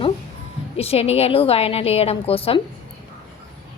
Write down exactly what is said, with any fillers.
ఈ శనగలు వాయనాలు వేయడం కోసం